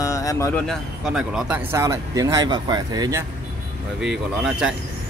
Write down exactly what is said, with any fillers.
À, em nói luôn nhá, con này của nó tại sao lại tiếng hay và khỏe thế nhá. Bởi vì của nó là chạy